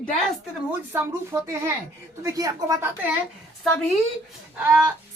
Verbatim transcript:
Dash त्रिभुज समरूप होते हैं। तो देखिए आपको बताते हैं, सभी आ,